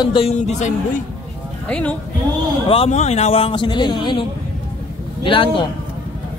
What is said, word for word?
Ganda yung design, boy. Ayun o. Hawakan mo nga, inawakan kasi nila eh. Ayun o. Bilaan ko.